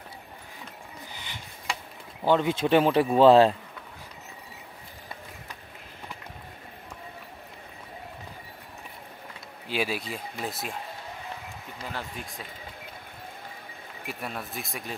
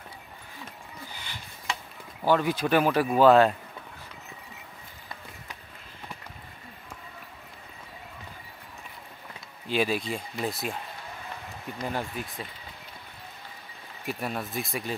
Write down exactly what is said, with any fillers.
और भी छोटे मोटे गुहा है। ये देखिए ग्लेशियर कितने नज़दीक से कितने नज़दीक से ग्लेशियर